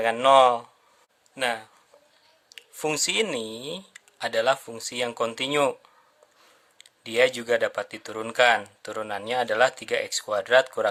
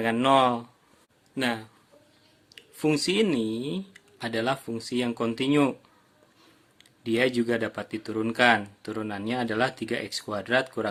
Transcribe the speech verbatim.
dengan nol. Nah, fungsi ini adalah fungsi yang kontinu. Dia juga dapat diturunkan. Turunannya adalah tiga x kuadrat kurang